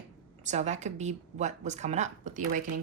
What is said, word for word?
So that could be what was coming up with the awakening